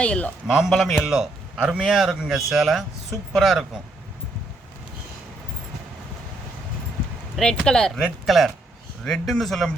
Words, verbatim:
Yellow, மாம்பழம் yellow அருமையாக இருக்குங்க. சேலை சூப்பராக இருக்கும். ரெட் கலர், ரெட் கலர் ரெட்டுன்னு சொல்ல முடியாது.